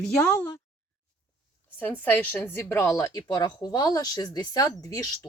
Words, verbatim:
в'яла. Sensation зібрала і порахувала шістдесят дві штуки.